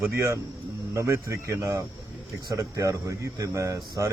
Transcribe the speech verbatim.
ਵਧੀਆ ਨਵੇਂ ਤਰੀਕੇ ਨਾਲ ਇੱਕ ਸੜਕ ਤਿਆਰ ਹੋਏਗੀ ਤੇ ਮੈਂ ਸਾਰੇ